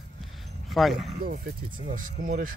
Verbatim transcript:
Fajnie. Do, do feticy, no, z humory